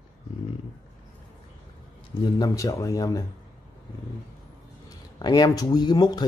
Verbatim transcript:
nhân năm triệu này anh em này. Anh em chú ý cái mốc thời